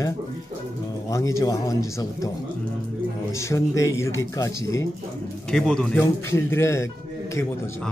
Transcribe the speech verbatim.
어, 왕이지 왕원지서부터 음. 어, 현대에 이르기까지 음, 계보도네. 연필들의 계보도죠. 아.